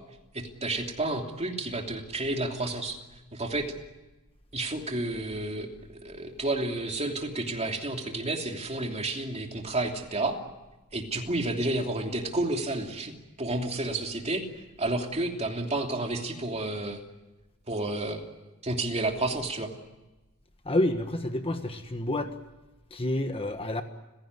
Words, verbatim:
et tu n'achètes pas un truc qui va te créer de la croissance. Donc en fait, il faut que euh, toi, le seul truc que tu vas acheter, entre guillemets, c'est le fonds, les machines, les contrats, et cetera. Et du coup, il va déjà y avoir une dette colossale pour rembourser la société, alors que tu n'as même pas encore investi pour, euh, pour euh, continuer la croissance, tu vois. Ah oui, mais après, ça dépend si tu achètes une boîte qui est euh, à la